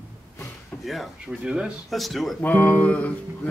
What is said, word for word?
Yeah. Should we do this? Let's do it. Well. Uh,